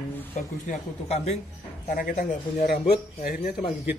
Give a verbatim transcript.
Bagusnya kutu kambing karena kita nggak punya rambut, akhirnya cuma gigit.